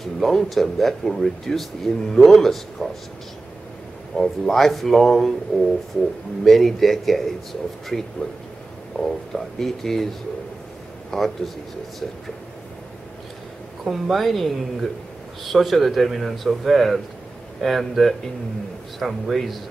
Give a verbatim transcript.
Long term, that will reduce the enormous costs of lifelong or for many decades of treatment of diabetes, of heart disease, et cetera. Combining social determinants of health and uh, in some ways